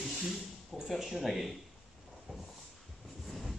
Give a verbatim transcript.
ici pour faire Shirage.